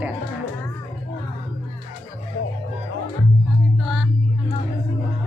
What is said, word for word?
Tet.